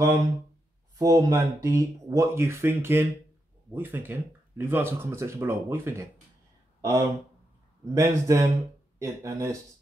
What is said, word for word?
Come, four man deep. What you thinking? What are you thinking? Leave it out in the comment section below. What are you thinking? Um, men's them, it, and it's